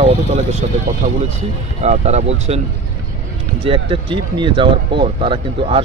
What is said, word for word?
auto চালকের সাথে কথা বলেছি, তারা বলছেন যে একটা ট্রিপ নিয়ে যাওয়ার পর তারা কিন্তু আর